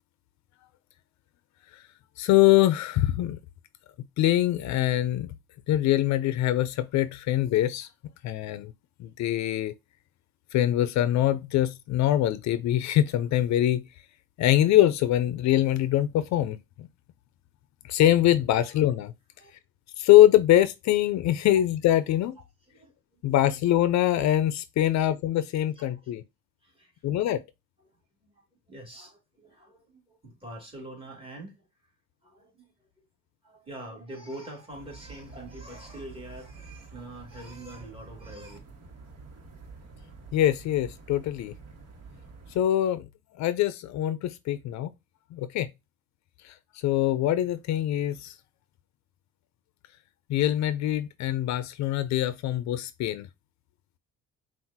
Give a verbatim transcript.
So, playing and the Real Madrid have a separate fan base, and the fan base are not just normal; they be sometimes very angry also when Real Madrid don't perform. Same with Barcelona. So the best thing is that you know Barcelona and Spain are from the same country. You know that? Yes, Barcelona and yeah, they both are from the same country, but still they are uh, having a lot of rivalry. Yes, yes, totally. So I just want to speak now. Okay. So what is the thing is Real Madrid and Barcelona they are from both Spain.